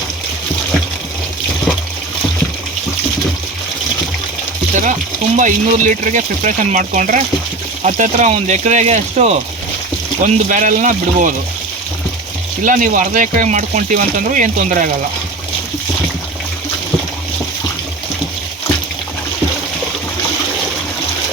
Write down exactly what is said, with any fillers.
ಈ ಥರ ತುಂಬ ಇನ್ನೂರು ಲೀಟ್ರಿಗೆ ಪ್ರಿಪ್ರೇಷನ್ ಮಾಡಿಕೊಂಡ್ರೆ ಹತ್ತತ್ರ ಒಂದು ಎಕರೆಗೆ ಅಷ್ಟು ಒಂದು ಬ್ಯಾರಲ್ನ ಬಿಡ್ಬೋದು. ಇಲ್ಲ ನೀವು ಅರ್ಧ ಎಕರೆ ಮಾಡ್ಕೊತೀವಿ ಅಂತಂದ್ರೂ ಏನು ತೊಂದರೆ ಆಗಲ್ಲ.